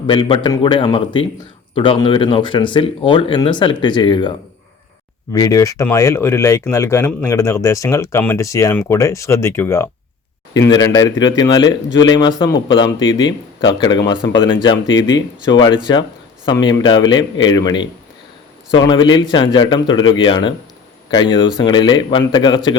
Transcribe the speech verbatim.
Bell button കൂടെ അമർത്തി തുടർന്ന് വരുന്ന ഓപ്ഷൻസിൽ ഓൾ എന്ന് സെലക്ട് ചെയ്യുക. വീഡിയോ ഇഷ്ടമായാൽ ഒരു ലൈക്ക് നൽകാനും നിങ്ങളുടെ നിർദ്ദേശങ്ങൾ കമൻറ്റ് ചെയ്യാനും കൂടെ ശ്രദ്ധിക്കുക. ഇന്ന് രണ്ടായിരത്തി ഇരുപത്തിനാല് ജൂലൈ മാസം മുപ്പതാം തീയതി കർക്കിടക മാസം പതിനഞ്ചാം തീയതി ചൊവ്വാഴ്ച, സമയം രാവിലെ ഏഴ് മണി. സ്വർണ്ണവിലയിൽ ചാഞ്ചാട്ടം തുടരുകയാണ്. കഴിഞ്ഞ ദിവസങ്ങളിലെ വൻ തകർച്ചകൾ